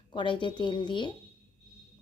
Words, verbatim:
কড়াইতে তেল দিয়ে